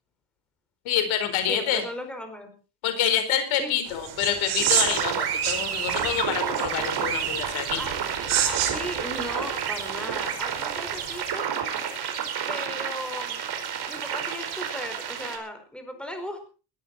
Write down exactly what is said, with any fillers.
Y el perro Sí, eso es caliente. lo que más me... Porque allá está el Sí, Pepito, pero el Pepito, ay no, Pepito es un, no se puede comparar con Roberto, una hamburguesa aquí. sí, no, para nada. Aquí hay puerquecitos, pero mi papá sí es súper, o sea, mi papá le gusta